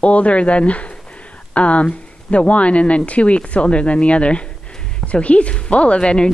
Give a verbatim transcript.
older than um, the one and then two weeks older than the other. So he's full of energy.